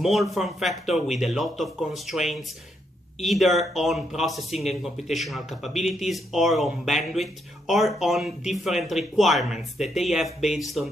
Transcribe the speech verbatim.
small form factor with a lot of constraints, either on processing and computational capabilities, or on bandwidth, or on different requirements that they have based on